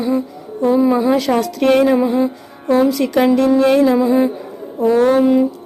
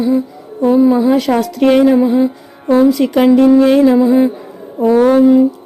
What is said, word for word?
ఓం మహాశాస్త్రియై నమః. ఓం శిఖండిన్యై నమః. ఓం